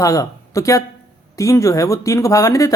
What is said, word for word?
भागा तो क्या तीन जो है वो तीन को भागा नहीं देता,